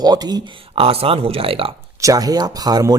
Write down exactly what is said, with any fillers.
बहुत ही आसान हो जाएगा। चाहे आप हारमोनियम